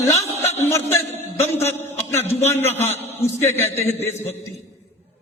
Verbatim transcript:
Last तक मरते दम तक अपना जुबान रखा, उसके कहते हैं देशभक्ति।